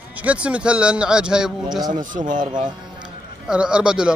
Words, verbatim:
ايش قد سمة هالنعاج هاي ابو جسم؟ انا سمها أربعة أربعة دولار.